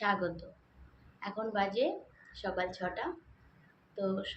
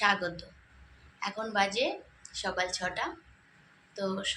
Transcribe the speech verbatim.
স্বাগত। এখন বাজে সকাল ছটা। তো